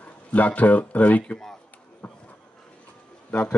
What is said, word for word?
doctor Ravikumar, doctor